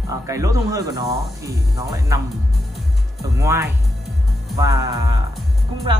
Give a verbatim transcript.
à, cái lỗ thông hơi của nó thì nó lại nằm ở ngoài và cũng đã